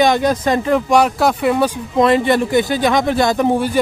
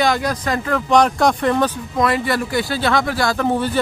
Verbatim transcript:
आ गया central park का famous point या लोकेशन जहाँ पर ज़्यादातर मूवीज